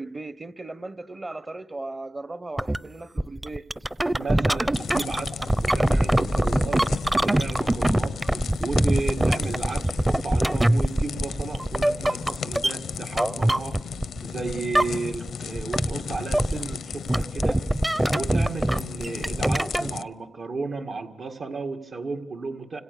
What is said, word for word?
البيت، يمكن لما انت تقول لي على طريقته اجربها واحب ان انا اكله في البيت. مثلا تجيب عدس وتعمل وتعمل العدس تحط عليها، وتجيب بصله والبصله ده تحمرها زي وتحط عليها سن سكر كده، وتعمل العدس مع المكرونه مع البصله وتسويهم كلهم